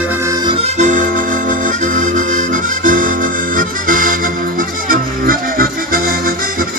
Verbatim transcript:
(no speech)